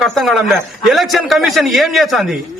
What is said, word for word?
అర్థం కావడం. Election commission ఏం చేస్తుంది?